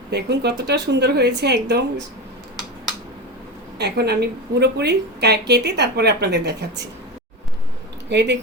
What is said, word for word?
দেখুন কতটা সুন্দর হয়েছে একদম। এখন আমি পুরোপুরি কেটে তারপরে আপনাদের দেখাচ্ছি। এই দেখুন